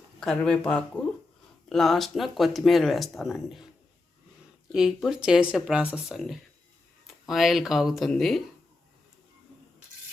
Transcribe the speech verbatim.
కరివేపాకు, లాస్ట్న కొత్తిమీర వేస్తానండి. ఇప్పుడు చేసే ప్రాసెస్ అండి. ఆయిల్ కాగుతుంది.